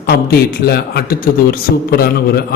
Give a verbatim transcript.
அப்டேட்டில் அடுத்தது ஒரு சூப்பரான ஒரு